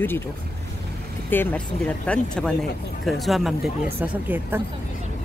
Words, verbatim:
유리로 그때 말씀드렸던 저번에 그 조합맘들을 위해서 소개했던